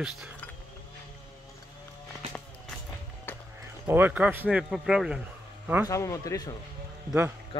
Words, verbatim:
Isto. Ovo je kasnije popravljeno. A? Samo montirisano? Da.